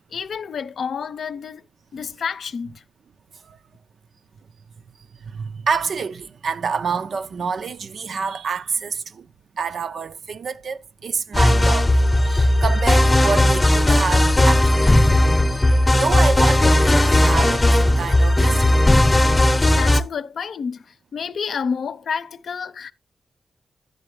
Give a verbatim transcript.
even with all the dis- distractions. Absolutely. And the amount of knowledge we have access to at our fingertips is mind-boggling compared to what we could have accumulated. Though I wonder if we have a different kind of wisdom. That's a good point. Maybe a more practical